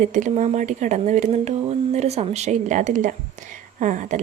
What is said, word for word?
കാര്യത്തിലും ആ മടി കടന്നു വരുന്നുണ്ടോ എന്നൊരു സംശയം ഇല്ലാതില്ല. ആ അതല്ല